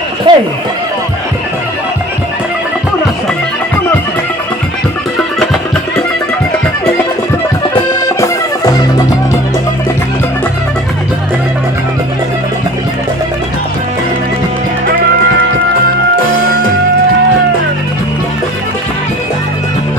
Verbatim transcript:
Hey!